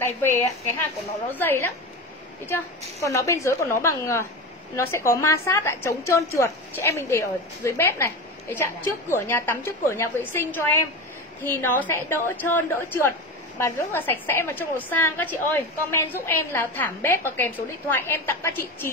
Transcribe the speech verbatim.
Tại về cái hàng của nó nó dày lắm, thấy chưa? Còn nó bên dưới của nó bằng, nó sẽ có ma sát ạ, chống trơn trượt. Chị em mình để ở dưới bếp này, đấy chưa? Trước cửa nhà tắm, trước cửa nhà vệ sinh cho em thì nó sẽ đỡ trơn, đỡ trượt mà rất là sạch sẽ và trông nó sang các chị ơi. Comment giúp em là thảm bếp và kèm số điện thoại em tặng các chị chín